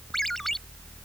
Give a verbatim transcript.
(no speech)